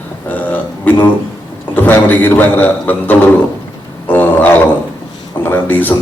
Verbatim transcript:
ബിനു എൻ്റെ ഫാമിലിക്ക് ഒരു ഭയങ്കര ബന്ധമുള്ളൊരു ആളാണ്. അങ്ങനെ ഡീസൻ്റ്